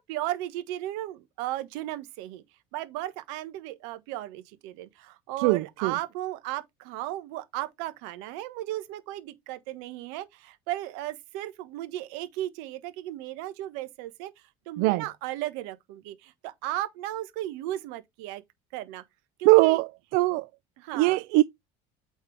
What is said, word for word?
Pure vegetarian हूँ अ, जन्म से ही, by birth I am the pure vegetarian. True, और ट्रू। आप हो, आप खाओ, वो आपका खाना है, मुझे उसमें कोई दिक्कत नहीं है। पर अ, सिर्फ मुझे एक ही चाहिए था, क्योंकि मेरा जो वेसल्स है तो मैं ना राइट। अलग रखूंगी, तो आप ना उसको यूज़ मत किया करना, तो क्योंकि तो ये हाँ,